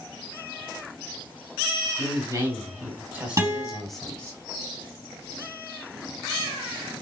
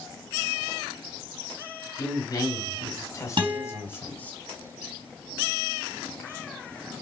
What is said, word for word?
In vain he protested his innocence.